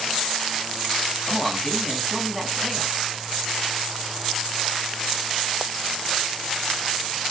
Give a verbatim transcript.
Oh, I'm getting some that there.